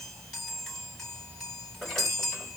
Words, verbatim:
(no speech)